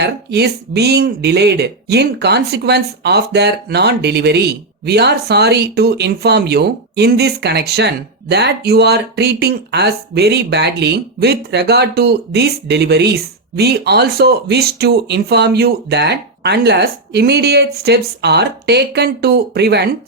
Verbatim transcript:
is being delayed in consequence of their non-delivery. We are sorry to inform you in this connection that you are treating us very badly with regard to these deliveries. We also wish to inform you that unless immediate steps are taken to prevent